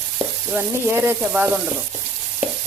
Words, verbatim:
ఇవన్నీ ఏరేసే బాధ ఉండదు.